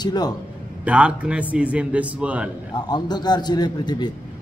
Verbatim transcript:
ছিল। Darkness is in this world. অন্ধকার ছিল পৃথিবীতে।